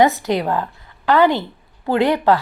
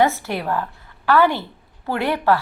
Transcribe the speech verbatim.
ठेवा आणि पुढे पहा.